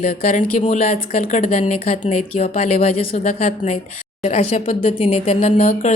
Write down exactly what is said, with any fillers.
कारण की मुलं आजकाल कडधान्य खात नाहीत किंवा पालेभाज्या सुद्धा खात नाहीत. तर अशा पद्धतीने त्यांना न कळ